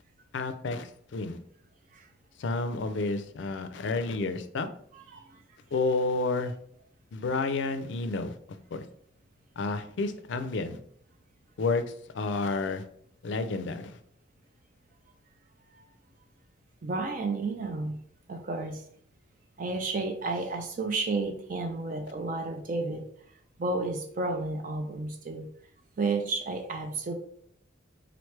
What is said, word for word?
Apex Twin, some of his uh, earlier stuff, or Brian Eno, of course. Uh, his ambient works are legendary. Brian Eno, of course. I associate, I associate him with a lot of David Bowie's Berlin albums too, which I absolutely